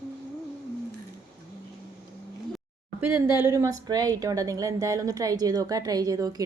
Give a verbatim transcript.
അപ്പോൾ ഇതെന്തായാലും ഒരു മസ്റ്റ് ട്രൈ ആയിട്ടുണ്ട്. നിങ്ങൾ എന്തായാലും ഒന്ന് ട്രൈ ചെയ്ത് നോക്കുക. ട്രൈ ചെയ്ത് നോക്കി